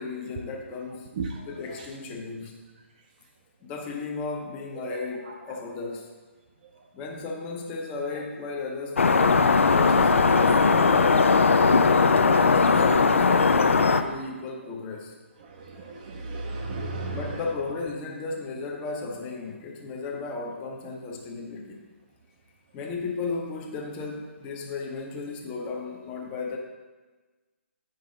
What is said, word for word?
illusion that comes with extreme schedules. The feeling of being ahead of others. When someone stays ahead while others follow, it feels like equal progress. But the progress isn't just measured by suffering, it's measured by outcomes and sustainability. Many people who push themselves this way eventually slow down, not by the